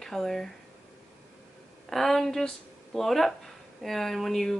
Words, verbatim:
color and just blow it up. And when you